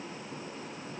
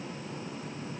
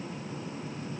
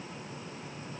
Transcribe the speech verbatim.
(no speech)